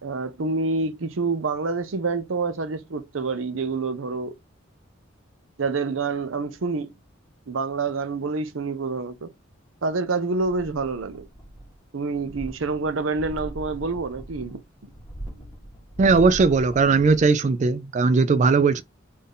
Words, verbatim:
আহ, তুমি কিছু বাংলাদেশি ব্যান্ড তোমায় সাজেস্ট করতে পারি, যেগুলো ধরো যাদের গান আমি শুনি, বাংলা গান বলেই শুনি প্রধানত, তাদের কাজগুলো বেশ ভালো লাগে। তুমি কি সেরকম একটা ব্যান্ডের নাম তোমায় বলবো নাকি? হ্যাঁ, অবশ্যই বলো, কারণ আমিও চাই শুনতে, কারণ যেহেতু ভালো বলছো।